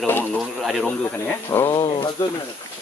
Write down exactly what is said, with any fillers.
ada rongga kan ya. Oh.